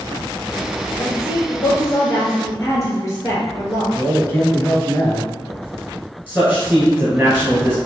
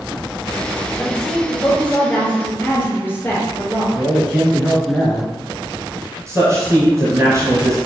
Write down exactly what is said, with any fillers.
Both well-balanced and has respect for law. Well, it can't be helped now. Such feats of national discipline